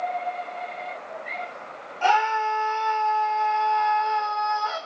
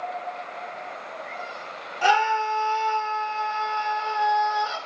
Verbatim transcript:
(no speech)